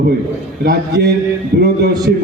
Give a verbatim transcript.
রাজ্যের দূরদর্শী